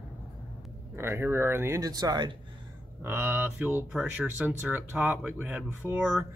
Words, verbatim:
All right, here we are on the engine side. Uh, fuel pressure sensor up top like we had before.